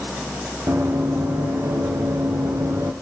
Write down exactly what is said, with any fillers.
(no speech)